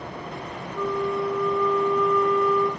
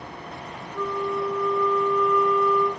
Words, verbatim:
(no speech)